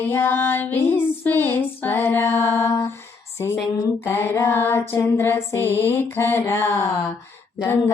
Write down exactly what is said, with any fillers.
Vishweshwara Shankara Chandrasekhara Ganga